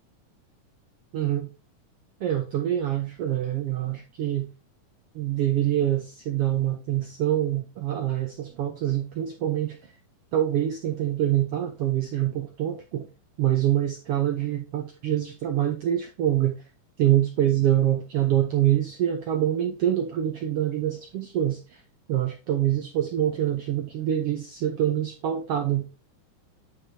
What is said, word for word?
Uhum. É, eu também acho, né? Eu acho que deveria se dar uma atenção a, a essas pautas e principalmente talvez tentar implementar, talvez seja um pouco tópico, mas uma escala de quatro dias de trabalho e três de folga. Tem muitos países da Europa que adotam isso e acabam aumentando a produtividade dessas pessoas. Eu acho que talvez isso fosse uma alternativa que devesse ser pelo menos pautada.